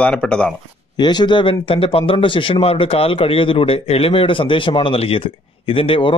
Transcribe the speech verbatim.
പ്രധാനപ്പെട്ടതാണ്. യേശുദേവൻ തന്റെ പന്ത്രണ്ട് ശിഷ്യന്മാരുടെ കാൽ കഴുകിയതിലൂടെ എളിമയുടെ സന്ദേശമാണ് നൽകിയത്. ഇതിന്റെ